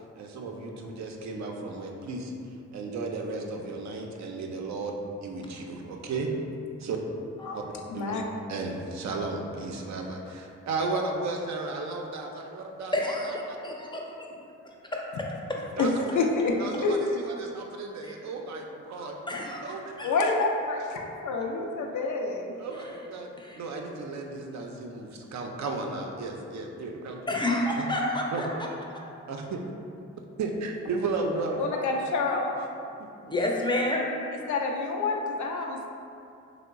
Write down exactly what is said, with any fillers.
And some of you too just came back from work. Please enjoy the rest of your night and may the Lord be with you. Okay? So, bye. And shalom, peace, bye. I want to question. I love that. I love that. Does somebody see what is happening there? Oh my God. What is that from? It's a bit. Oh my God. No, I need to learn these dancing moves. Come, come on now. Yes, yes. People are oh my God, Cheryl. Yes, ma'am. Is that a new one? Because I